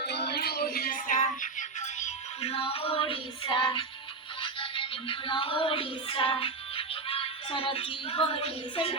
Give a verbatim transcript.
Odisha Odisha Odisha सरती Odisha